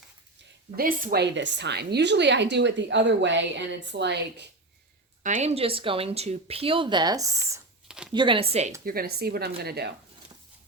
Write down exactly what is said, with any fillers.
this way this time. Usually I do it the other way, and it's like, I am just going to peel this. You're going to see. You're going to see what I'm going to do.